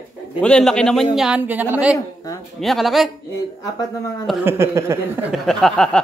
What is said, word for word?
Wala, yung laki naman yan. Ganyan kalaki. Ha? Ganyan kalaki. Eh, apat namang ano, lumbi.